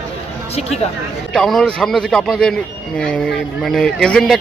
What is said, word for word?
শিক্ষিকা। টাউন হলের সামনে থেকে আপনাদের মানে এজেন্ডা